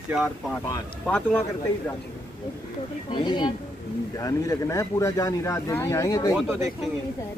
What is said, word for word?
चार पाँच पाँचवा करते ही ध्यान भी रखना है, पूरा जा नहीं रहा, नहीं आएंगे कहीं तो देखेंगे।